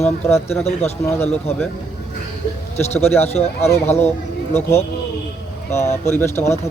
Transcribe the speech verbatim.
নাম করা হচ্ছে না, তবু দশ পনেরো হাজার লোক হবে। চেষ্টা করি আসো আরও ভালো লোক হোক, পরিবেশটা ভালো থাকুক।